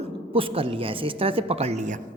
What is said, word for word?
Push कर लिया, ऐसे इस तरह से पकड़ लिया।